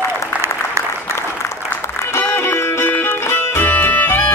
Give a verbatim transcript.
(no speech)